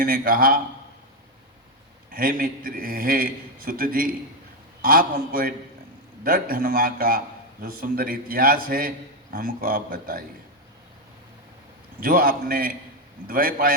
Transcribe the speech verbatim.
ने कहा, हे मित्र, हे सुत जी, आप हमको दर धनवा का जो सुंदर इतिहास है हमको आप बताइए, जो आपने द्वैपायन